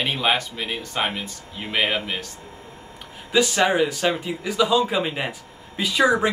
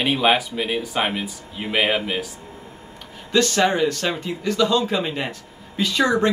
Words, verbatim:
Any last minute assignments you may have missed. This Saturday the seventeenth is the homecoming dance. Be sure to bring